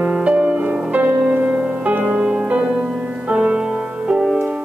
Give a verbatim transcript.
(no speech)